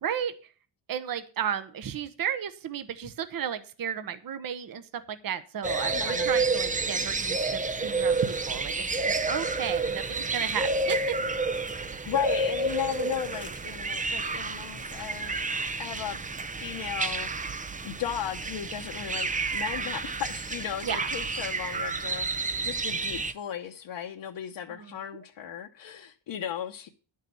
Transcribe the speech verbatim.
Right? And, like, um, she's very used to me, but she's still kinda, like, scared of my roommate and stuff like that, so I'm I'm trying to, like, get her used to being around people, like, it's it's okay, nothing's gonna happen. Right, and you never know, like, you know, with animals, I I have a female dog who doesn't really like men that much, you know, so it Yeah. takes her longer to just a deep voice, right? Nobody's ever Mhm. harmed her, you know, she